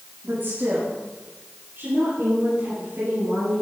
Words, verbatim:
But still, should not England have a fitting monument